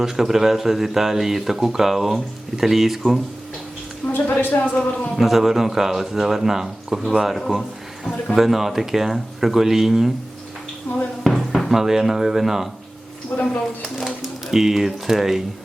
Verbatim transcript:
Трошки привезли з Італії таку каву італійську. Ми вже перейшли на заварну каву. На заварну каву, це заварна, кофеварку. Вино таке, фриголіні. Малинове. Малинове вино. Будемо пробувати. І цей